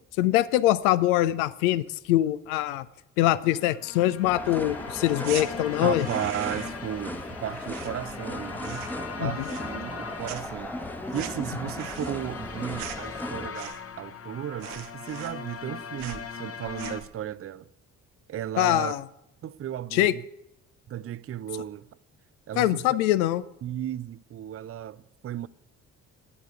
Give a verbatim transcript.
Você não deve ter gostado do Ordem da Fênix, que o, a Bellatrix da X-Strange mata o Sirius Black, então não, hein? Mas, pô, partiu o coração. O coração. E assim, se você for ver a história da autora, não sei se você já viu, tem um filme sobre falando da história dela. Ela ah, sofreu abuso Jake. da J K. Rowling. Ela cara, não sabia, não. Físico, ela foi